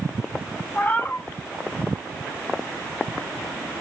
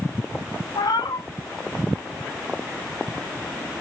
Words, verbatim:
(no speech)